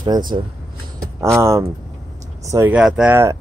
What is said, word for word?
expensive. Um, so you got that.